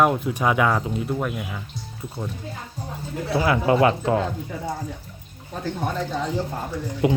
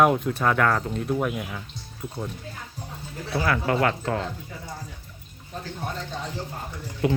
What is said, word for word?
เข้าสุชาดาตรงนี้ด้วยไงฮะทุกคนต้องอ่านประวัติก่อนมาถึงหอนาฬิกาเลี้ยวขวาไปเลย